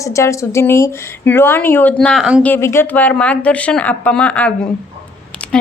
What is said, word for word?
હજાર સુધીની લોન યોજના અંગે વિગતવાર માર્ગદર્શન આપવામાં આવ્યું.